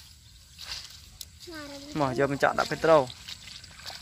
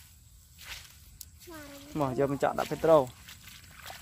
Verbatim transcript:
mà giờ mình chọn đã petro